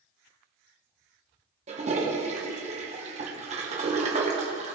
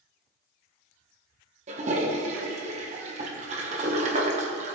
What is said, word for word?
(no speech)